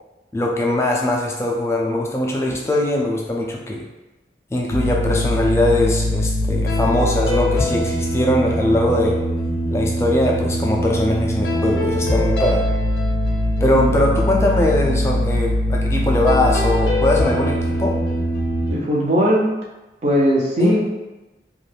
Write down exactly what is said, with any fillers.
lo que más, más he estado jugando. Me gusta mucho la historia, me gusta mucho que incluya personalidades este, famosas, ¿no? Que sí existieron a lo largo de la historia, pues como personajes en el juego, pues está muy padre. Pero, pero tú cuéntame de eso, eh, ¿a qué equipo le vas o juegas en algún equipo? De fútbol, pues sí.